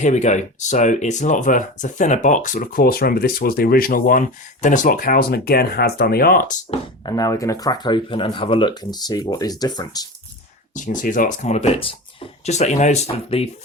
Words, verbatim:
here we go. So it's a lot of a, it's a thinner box, but of course, remember this was the original one. Dennis Lockhausen again has done the art, and now we're going to crack open and have a look and see what is different. So you can see his art's come on a bit. Just to let you know, so the